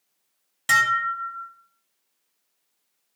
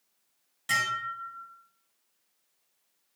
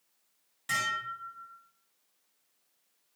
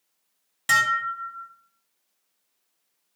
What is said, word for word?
(no speech)